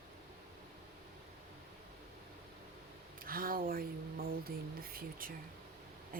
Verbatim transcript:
How are you molding the future